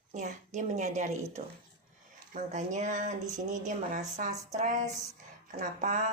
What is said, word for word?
Ya, dia menyadari itu. Makanya di sini dia merasa stres. Kenapa?